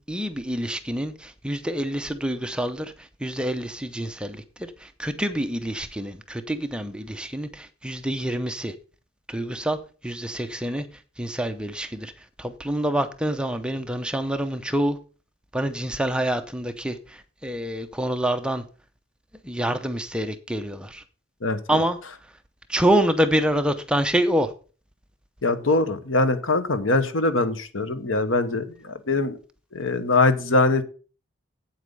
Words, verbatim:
İyi bir ilişkinin yüzde ellisi duygusaldır, yüzde ellisi cinselliktir. Kötü bir ilişkinin, kötü giden bir ilişkinin yüzde yirmisi duygusal, yüzde sekseni cinsel bir ilişkidir. Toplumda baktığın zaman benim danışanlarımın çoğu bana cinsel hayatındaki e, konulardan yardım isteyerek geliyorlar. Evet, evet. Ama çoğunu da bir arada tutan şey o. Ya doğru. Yani kankam, yani şöyle ben düşünüyorum. Yani bence ya benim e, nacizane